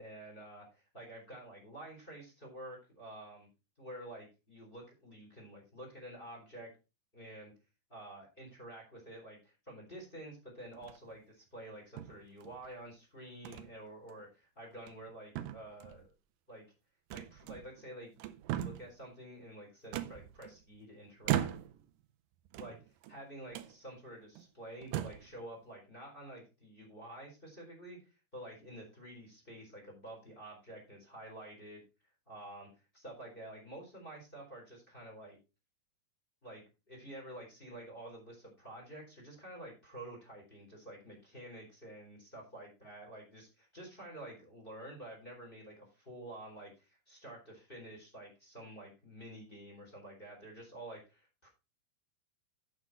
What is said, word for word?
and uh, like I've gotten like line trace to work, um, where like you look, you can like look at an object and uh, interact with it like from a distance, but then also like display like some sort of U I on screen, or or I've done where like uh, like like like let's say like you look at something and like instead of like press E to interact, like having like some sort of display to like show up like not on like the U I specifically, but like in the three D space, like above the object, and it's highlighted, um, stuff like that. Like most of my stuff are just kind of like like if you ever like see like all the lists of projects, you're just kind of like prototyping just like mechanics and stuff like that, like just just trying to like learn, but I've never made like a full on like start to finish like some like mini game or something like that. They're just all like